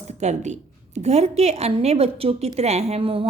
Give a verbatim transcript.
कर दी। घर के अन्य बच्चों की तरह मोहन